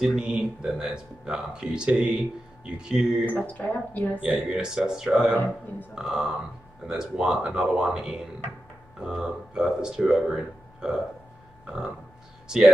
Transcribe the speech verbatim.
Sydney, then there's um, Q U T, U Q. South Australia, University. Yeah, University of South Australia. Yeah, um, and there's one, another one in um, Perth. There's two over in Perth. Um, so yeah,